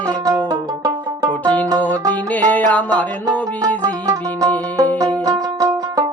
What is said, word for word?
গো কঠিন দিনে আমার নবীজি বিনে।